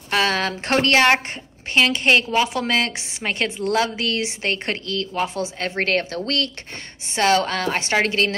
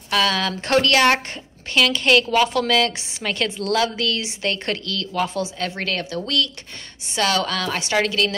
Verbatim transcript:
Um, Kodiak pancake waffle mix. My kids love these. They could eat waffles every day of the week. So um, I started getting